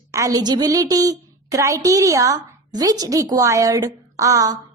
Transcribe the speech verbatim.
eligibility criteria which required a